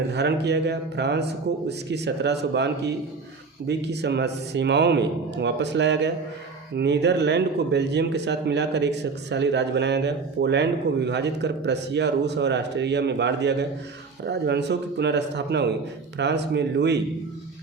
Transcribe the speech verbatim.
निर्धारण किया गया। फ्रांस को उसकी सत्रह सौ बानवे की सीमाओं में वापस लाया गया। नीदरलैंड को बेल्जियम के साथ मिलाकर एक शक्तिशाली राज्य बनाया गया। पोलैंड को विभाजित कर प्रशिया, रूस और ऑस्ट्रिया में बांट दिया गया। राजवंशों की पुनर्स्थापना हुई। फ्रांस में लुई